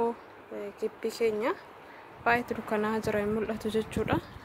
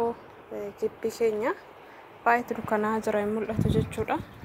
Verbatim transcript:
kippi keenya baay'ee dukkanaa jira mul'atu jechuudha.